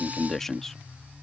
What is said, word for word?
conditions